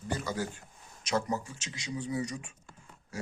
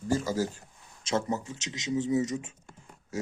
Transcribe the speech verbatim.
bir adet çakmaklık çıkışımız mevcut.